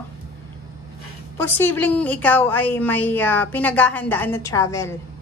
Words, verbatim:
posibleng ikaw ay may uh, pinaghahandaan na travel.